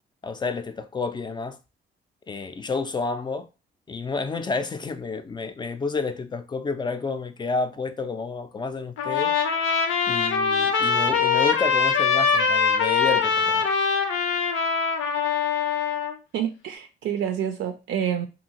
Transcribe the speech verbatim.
a usar el estetoscopio y demás. Eh, y yo uso ambos. Y mu- hay muchas veces que me, me, me puse el estetoscopio para ver cómo me quedaba puesto, como, como hacen ustedes. Y, y me, y me gusta como esa imagen también, me divierte como... Qué gracioso. Eh,